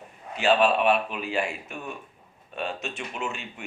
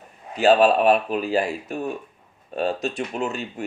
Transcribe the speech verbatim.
di awal-awal kuliah itu tujuh puluh ribu